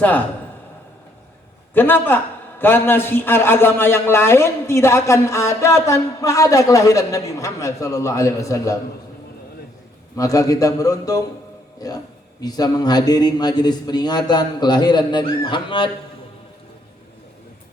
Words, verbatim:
besar. Kenapa? Karena syiar agama yang lain tidak akan ada tanpa ada kelahiran Nabi Muhammad shallallahu alaihi wasallam. Maka kita beruntung ya, bisa menghadiri majelis peringatan kelahiran Nabi Muhammad